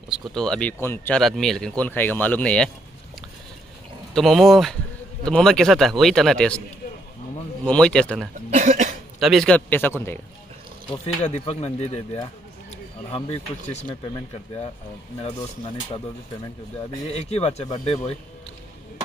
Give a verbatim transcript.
उसको तो अभी कौन, चार आदमी है लेकिन कौन खाएगा मालूम नहीं है। तो मोमो तो मोमो कैसा था? वही था ना टेस्ट? मोमो ही टेस्ट था ना। तो अभी इसका पैसा कौन देगा? कॉफ़ी का दीपक नंदी दे दिया और हम भी कुछ चीज़ में पेमेंट कर दिया और मेरा दोस्त ननी तादो भी पेमेंट कर दिया। अभी ये एक ही बच्चा बर्थडे बॉय